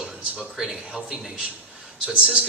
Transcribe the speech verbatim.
It's about creating a healthy nation. So at Cisco,